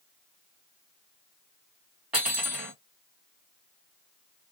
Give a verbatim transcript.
(no speech)